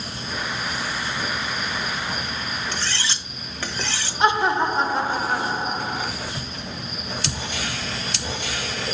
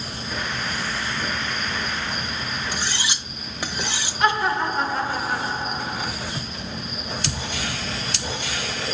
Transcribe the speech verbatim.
(no speech)